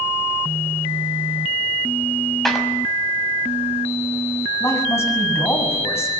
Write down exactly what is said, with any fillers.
Life must be dull for us.